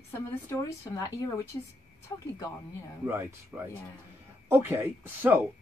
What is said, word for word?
some of the stories from that era, which is totally gone, you know. Right, right. Yeah. Okay, so